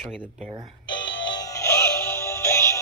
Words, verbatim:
Show you the bear.